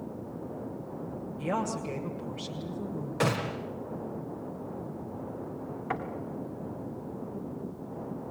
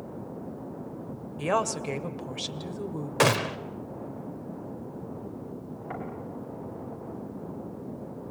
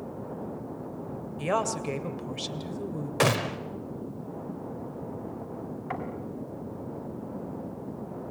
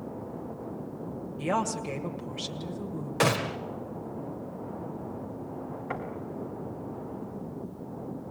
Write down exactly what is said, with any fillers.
He also gave a portion to the wounded.